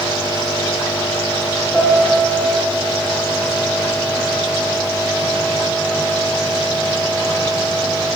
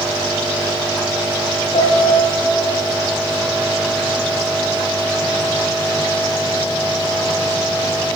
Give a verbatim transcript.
(no speech)